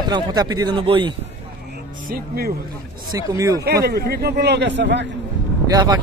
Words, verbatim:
Patrão, quanto é a pedida no boi? cinco mil. cinco mil. Ei, Quanto... me comprou logo essa vaca. E a vaca?